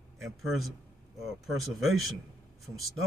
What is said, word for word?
and pers uh, preservation from snow.